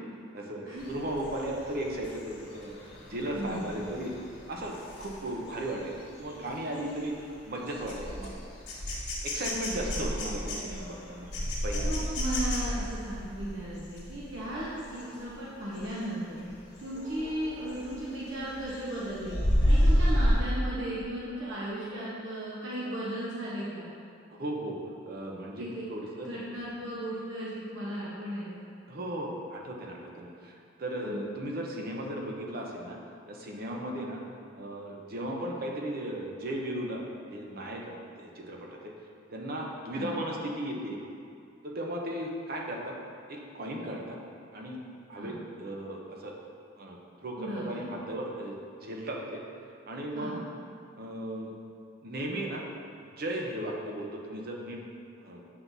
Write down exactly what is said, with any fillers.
그래서 노르만 오빠는 되게 excited jailer साहब आले तरी असं खूप भारी वाटते मग गाणी आली तरी मज्जाच वाटते एक्साइटमेंट जास्त होतं पहिला हो हो म्हणजे थोडंसं घटना किंवा गोष्ट अशी तुम्हाला आठवण आहे का? हो, आठवते ना, आठवते ना. तर अ, तुम्ही जर सिनेमा जर बघितला असेल ना, त्या सिनेमामध्ये ना अ, जेव्हा पण काहीतरी अ, जय वीरूला जे नायक आहेत त्या चित्रपटातले, त्यांना द्विधा हां. मनस्थिती येते. तर तेव्हा ते काय करतात, एक कॉइन काढतात आणि हवेत हां. अ, असं अ, थ्रो करतात आणि उडवतात. मध्यावर अ, झेलतात ते आणि मग हां. अ, नेहमी ना, जय हे वाक्य बोलतो. तुम्ही जर नीट अ